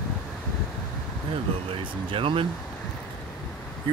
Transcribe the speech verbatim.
Hello, ladies and gentlemen.